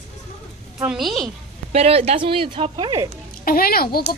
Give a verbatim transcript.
For me. But uh, that's only the top part. Oh, I know. We'll go